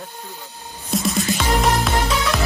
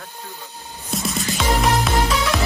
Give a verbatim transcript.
Let's do it.